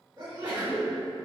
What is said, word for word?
(no speech)